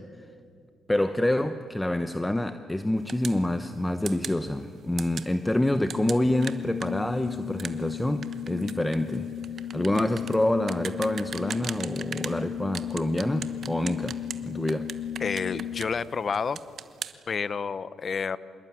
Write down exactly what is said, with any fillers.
Pero creo que la venezolana es muchísimo más, más deliciosa. Mm, en términos de cómo viene preparada y su presentación es diferente. ¿Alguna vez has probado la arepa venezolana o la arepa colombiana o nunca en tu vida? Eh, yo la he probado, pero eh,